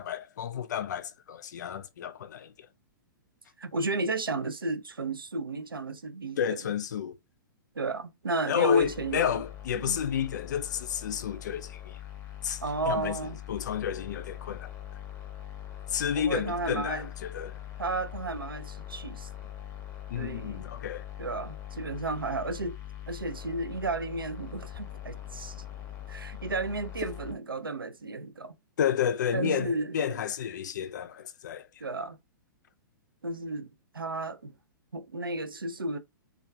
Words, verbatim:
白丰富蛋白质的东西，然后比较困难一点。我觉得你在想的是纯素，你讲的是 vegan。对，纯素。对啊，那因为我以前没有，也不是 vegan， 就只是吃素就已经蛋白质补充就已经有点困难了。吃 vegan 更难，我觉得。他他还蛮爱吃 cheese。嗯 ，OK。对啊，基本上还好，而且而且其实意大利面很多蛋白质。意大利面淀粉很高，蛋白质也很高。对对对，面面还是有一些蛋白质在里面。对啊，但是他那个吃素的